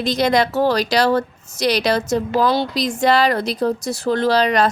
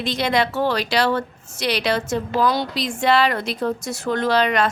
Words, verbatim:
এদিকে দেখো ওইটা হচ্ছে এটা হচ্ছে বং পিৎজা আর ওদিকে হচ্ছে ষোলো আর